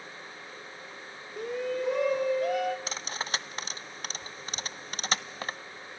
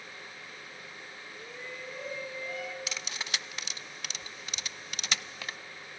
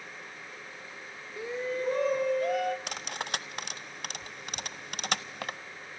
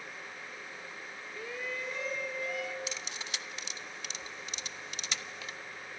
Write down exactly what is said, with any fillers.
(no speech)